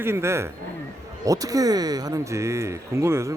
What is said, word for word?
인데 어떻게 하는지 궁금해서